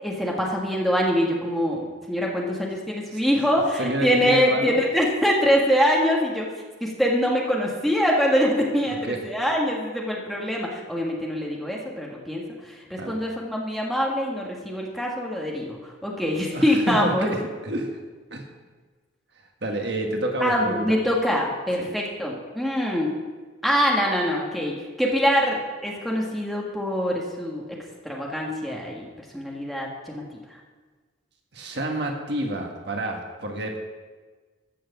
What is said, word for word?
eh, se la pasa viendo anime. Y yo como, señora, ¿cuántos años tiene su hijo? Tiene, tiene trece años. Y yo, es que usted no me conocía cuando yo tenía trece años. Ese fue el problema. Obviamente no le digo eso, pero lo pienso. Respondo de forma muy amable y no recibo el caso, lo derivo. Ok, sigamos. Dale, eh, te toca. Ah, me toca, perfecto. Mm. Ah, no, no, no, ok. Que Pilar es conocido por su extravagancia y personalidad llamativa. Llamativa, pará, porque